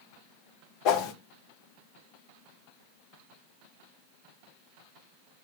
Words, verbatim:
(no speech)